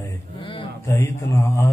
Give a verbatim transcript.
है क्या इतना